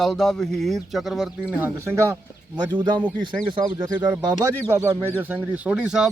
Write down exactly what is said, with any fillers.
ਦਾ ਵਹੀਰ ਚੱਕਰਵਰਤੀ ਨਿਹੰਗ ਸਿੰਘਾਂ, ਮੌਜੂਦਾ ਮੁਖੀ ਸਿੰਘ ਸਾਹਿਬ ਜਥੇਦਾਰ ਬਾਬਾ ਜੀ ਬਾਬਾ ਮੇਜਰ ਸਿੰਘ ਜੀ ਸੋਢੀ ਸਾਹਿਬ